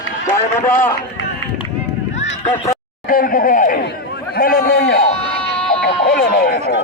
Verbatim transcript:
काय बाबा कसं मला नाही आता खोल